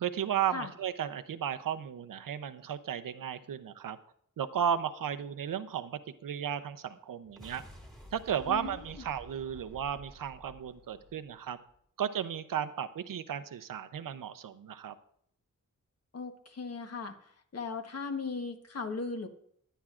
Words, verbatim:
พื่อที่ว่าค่ะมาช่วยกันอธิบายข้อมูลน่ะให้มันเข้าใจได้ง่ายขึ้นนะครับแล้วก็มาคอยดูในเรื่องของปฏิกิริยาทางสังคมอย่างเงี้ยถ้าเกิดอืว่ามันมีมข่าวลือหรือว่ามีความกังวลเกิดขึ้นนะครับก็จะมีการปรับวิธีการสื่อสารให้มันเหมาะสมนะครับ โอเคค่ะแล้วถ้ามีข่าวลือหรือ